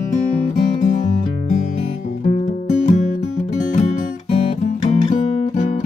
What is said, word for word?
(no speech)